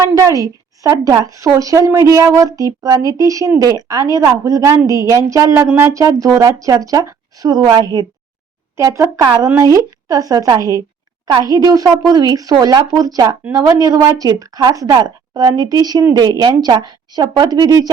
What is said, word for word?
मंडळी, सध्या सोशल मीडियावरती प्रणिती शिंदे आणि राहुल गांधी यांच्या लग्नाच्या जोरात चर्चा सुरू आहेत. त्याचं कारणही तसंच आहे. काही दिवसापूर्वी सोलापूरच्या नवनिर्वाचित खासदार प्रणिती शिंदे यांच्या शपथविधीच्या